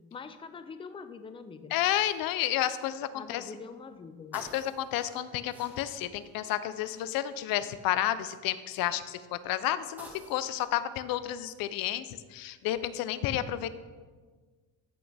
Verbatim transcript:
Mas cada vida é uma vida, né, amiga? É, não, e as coisas acontecem. Cada vida é uma vida. As coisas acontecem quando tem que acontecer. Tem que pensar que às vezes se você não tivesse parado esse tempo que você acha que você ficou atrasada, você não ficou, você só estava tendo outras experiências. De repente você nem teria aproveitado